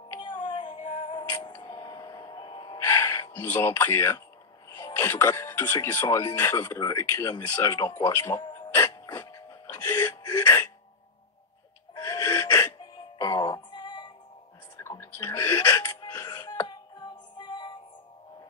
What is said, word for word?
Nous allons prier. Hein? En tout cas, tous ceux qui sont en ligne peuvent euh, écrire un message d'encouragement. Oh. C'est très compliqué. Hein?